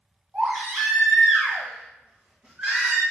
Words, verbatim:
(no speech)